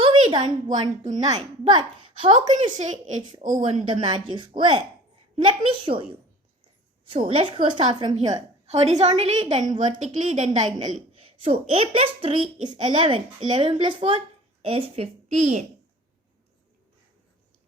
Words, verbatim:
So we done one to nine. But how can you say it's over the magic square? Let me show you. So let's go start from here. Horizontally, then vertically, then diagonally. So a plus three is eleven. eleven plus four is fifteen.